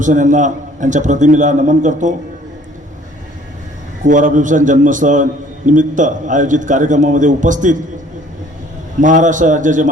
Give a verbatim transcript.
यांना यांच्या प्रतिमेला नमन करतो। कुंवारा भीमसेन जन्मस्थळ निमित्त आयोजित कार्यक्रमामध्ये उपस्थित महाराष्ट्र राज्याचे